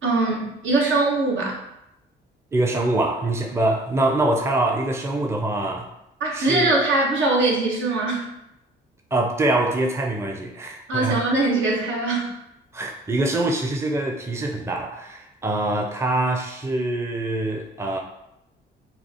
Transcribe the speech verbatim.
嗯，一个生物吧。一个生物啊，你想不？那那我猜了一个生物的话啊，直接就猜，不需要我给提示吗？啊，对啊，我直接猜没关系。啊，行吧，那你直接猜吧。一个生物其实这个提示很大，呃，它是呃